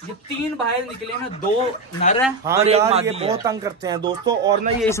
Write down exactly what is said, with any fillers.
ये तीन बाहर निकले में दो नर है हाँ और एक मादी है। बहुत तंग करते हैं दोस्तों। और ना ये